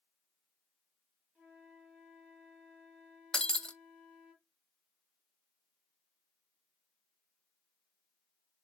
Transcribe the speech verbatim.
(no speech)